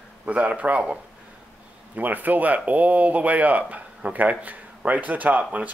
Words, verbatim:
without a problem. You want to fill that all the way up, okay? Right to the top. When it's